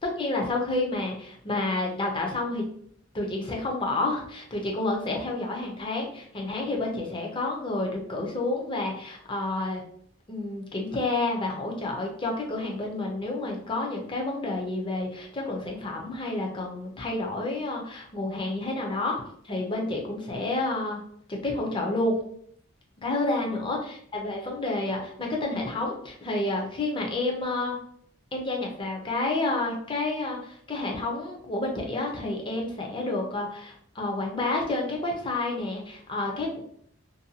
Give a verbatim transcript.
Tất nhiên là sau khi mà mà đào tạo xong thì tụi chị sẽ không bỏ, tụi chị cũng vẫn sẽ theo dõi hàng tháng. Hàng tháng thì bên chị sẽ có người được cử xuống và uh, kiểm tra và hỗ trợ cho cái cửa hàng bên mình nếu mà có những cái vấn đề gì về chất lượng sản phẩm hay là cần thay đổi uh, nguồn hàng như thế nào đó thì bên chị cũng sẽ uh, trực tiếp hỗ trợ luôn. Cái thứ ba nữa là về vấn đề uh, marketing hệ thống. Thì uh, khi mà em uh, em gia nhập vào cái uh, cái uh, cái hệ thống của bên chị á, thì em sẽ được uh, uh, quảng bá trên các website nè, uh, các